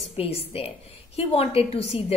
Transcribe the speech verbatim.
space there. He wanted to see the